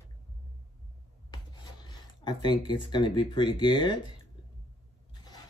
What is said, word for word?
I think it's going to be pretty good.